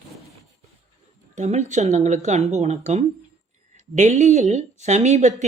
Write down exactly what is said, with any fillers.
தமிழ் சொந்தங்களுக்கு அன்பு வணக்கம். டெல்லியில் சமீபத்தில்